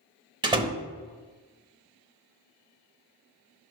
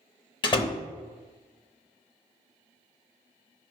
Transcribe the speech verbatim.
(no speech)